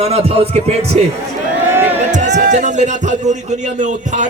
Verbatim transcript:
आना था उसके पेट से, एक बच्चा ऐसा जन्म लेना था पूरी दुनिया में उद्धार